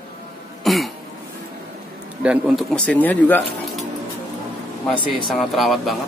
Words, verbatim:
Dan untuk mesinnya juga masih sangat terawat banget.